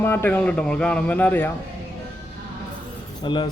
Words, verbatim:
മാറ്റങ്ങളുണ്ട്, നമ്മൾ കാണുമ്പോൾ തന്നെ അറിയാം. നല്ല